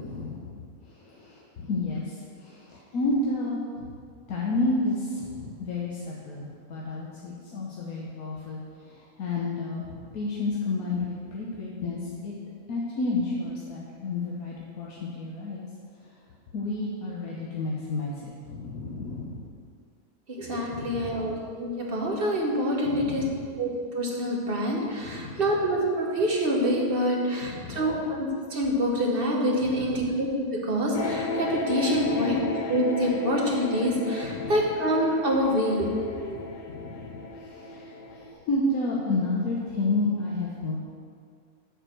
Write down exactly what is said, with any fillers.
Yes. And uh, timing is very subtle, but I would say it's also very powerful. And uh, patience combined with preparedness, it actually ensures that when the right opportunity arrives, we are ready to maximize it. Exactly, I also think about how important it is to build a personal brand, not in a superficial way, but through consistent work reliability and integrity, because reputation quietly shapes the opportunities that come our way. And uh, another thing I have noticed